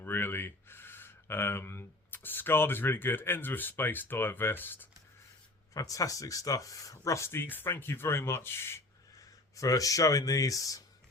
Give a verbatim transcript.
really. Um, Scarred is really good. Ends with Space Divest. Fantastic stuff. Rusty, thank you very much for showing these.